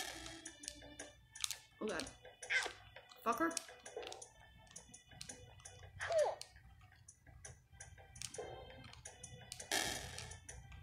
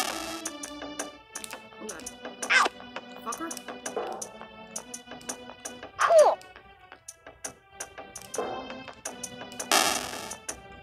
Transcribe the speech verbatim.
Oh god. Ow! Fucker. Cool.